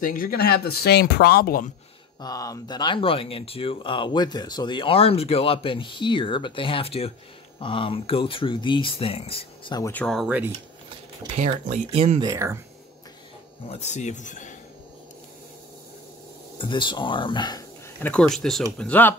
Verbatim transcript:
things, you're going to have the same problem um, that I'm running into uh, with this. So the arms go up in here, but they have to um, go through these things, so which are already apparently in there. Let's see if this arm, and of course this opens up,